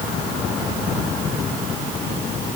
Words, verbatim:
(no speech)